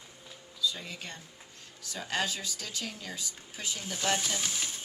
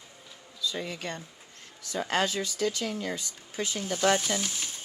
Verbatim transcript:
Show you again. So as you're stitching, you're pushing the button